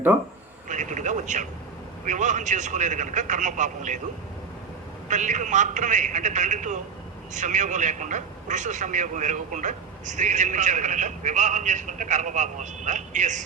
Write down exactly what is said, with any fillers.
పురోహితుడుగా వచ్చాడు. వివాహం చేసుకోలేదు కనుక కర్మ పాపం లేదు. తల్లికి మాత్రమే అంటే తండ్రితో సంయోగం లేకుండా పురుష సంయోగం ఎరగకుండా స్త్రీ జన్మించాడు కనుక వివాహం చేసుకుంటే కర్మ పాపం వస్తుందా? ఎస్.